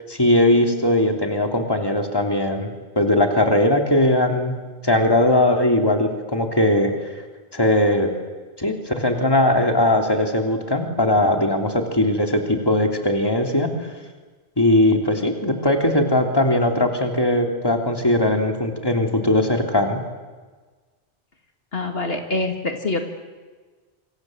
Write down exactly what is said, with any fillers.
Sí, he visto y he tenido compañeros también, pues de la carrera que han, se han graduado y igual como que se, sí, se centran a, a hacer ese bootcamp para, digamos, adquirir ese tipo de experiencia. Y pues sí, puede que sea ta- también otra opción que pueda considerar en un, fun- en un futuro cercano. Ah, vale. Este, sí, yo